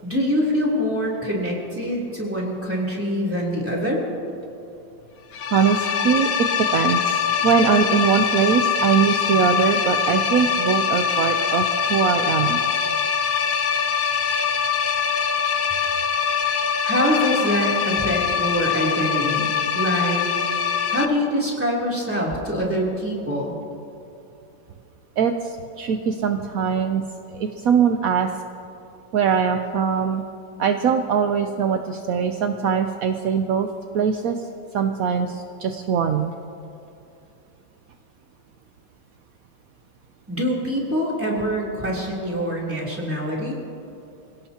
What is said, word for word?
Do you feel more connected to one country than the other? Honestly, it depends. When I'm in one place, I miss the other, but I think both are part of who I am. How does that affect your identity? Like, how do you describe yourself to other people? It's tricky sometimes. If someone asks where I am from, I don't always know what to say. Sometimes I say both places, sometimes just one. Do people ever question your nationality?